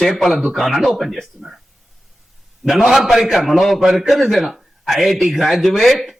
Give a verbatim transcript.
చేపల దుకాణాన్ని ఓపెన్ చేస్తున్నాడు. Manohar పర్రికర్ Manohar పర్రికర్ is IIT graduate,